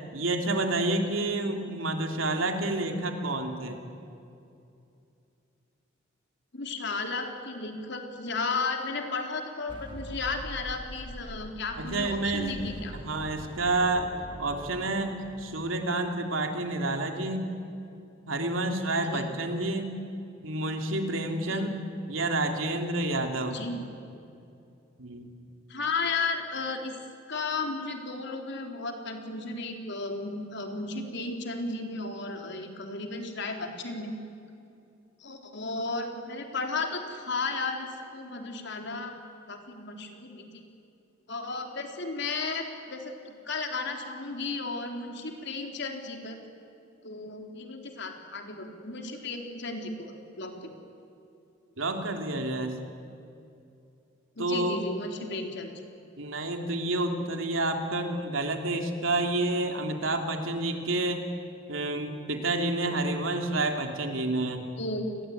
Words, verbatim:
ये अच्छा बताइए कि मधुशाला के लेखक कौन थे? मधुशाला के लेखक, यार मैंने पढ़ा तो था बट मुझे याद नहीं आ रहा। प्लीज क्या आप अच्छा, मुझे मैं ऑप्शन देंगे क्या? हाँ, इसका ऑप्शन है सूर्यकांत त्रिपाठी निराला जी, हरिवंश राय जी। बच्चन जी, मुंशी प्रेमचंद या राजेंद्र यादव। जी हाँ यार, अ, इसका मुझे दो लोगों में बहुत कंफ्यूजन है। एक अ, मुं- अ, मुंशी प्रेमचंद जी में और अ, एक हरिवंश राय बच्चन में। और मैंने पढ़ा तो था यार इसको, मधुशाला काफी मशहूर भी थी। और वैसे मैं वैसे तुक्का लगाना चाहूंगी और मुंशी प्रेमचंद जी पर, तो इन्हीं के साथ आगे बढ़ूंगी। मुंशी प्रेमचंद जी को लॉक कर दो। लॉक कर दिया जाए? तो जी जी जी, मुंशी प्रेमचंद जी। नहीं, तो ये उत्तर ये आपका गलत है। इसका ये अमिताभ बच्चन जी के अम, पिताजी ने हरिवंश राय बच्चन जी ने। ओ